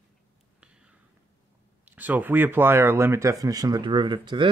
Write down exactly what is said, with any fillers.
So if we apply our limit definition of the derivative to this,